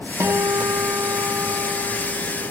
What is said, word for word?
(no speech)